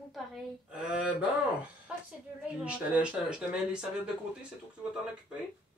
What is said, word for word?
Ou pareil. Euh, bon. Je crois que ces deux-là, ils vont je, te, je, te, je te mets les serviettes de côté, c'est toi qui vas t'en occuper.